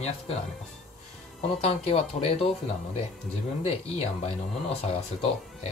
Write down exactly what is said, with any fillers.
やすくなります。この関係はトレードオフなので、自分でいい塩梅のものを探すと、え